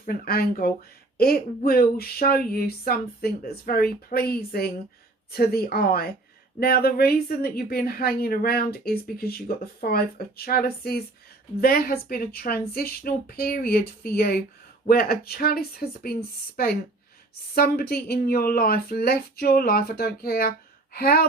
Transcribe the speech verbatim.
different angle, it will show you something that's very pleasing to the eye. Now, the reason that you've been hanging around is because you've got the Five of Chalices. There has been a transitional period for you where a chalice has been spent. Somebody in your life left your life. I don't care how